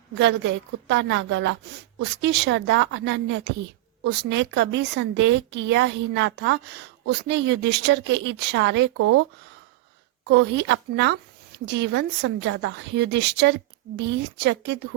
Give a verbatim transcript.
गल गए। कुत्ता ना गला। उसकी श्रद्धा अनन्य थी। उसने कभी संदेह किया ही ना था। उसने युधिष्ठिर के इशारे को को ही अपना जीवन समझा था। युधिष्ठिर भी चकित